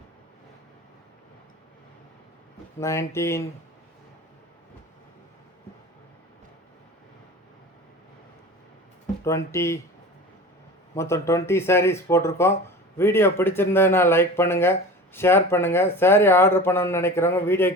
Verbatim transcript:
nineteen, twenty, மொத்தம் twenty saris போட்டிருக்கோம். Video பிடிச்சிருந்ததுன்னா லைக் பண்ணுங்கள், ஷேர் பண்ணுங்கள். சாரீ ஆர்டர் பண்ணணும்னு நினைக்கிறவங்க வீடியோ